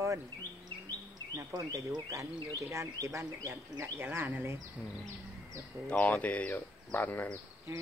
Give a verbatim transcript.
พ่นนะพ่นจะอยู่กันอยู่ที่ด้านที่บ้านยาลานั่นเลยอ๋อที่บ้านนั้น